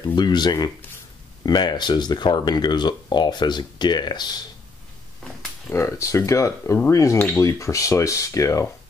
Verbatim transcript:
losing mass as the carbon goes off as a gas. Alright, so we got a reasonably precise scale.